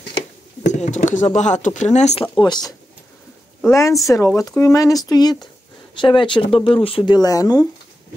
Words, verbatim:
Це я трохи забагато принесла. Ось. Лен з сироваткою в мене стоїть. Ще вечір доберу сюди лену.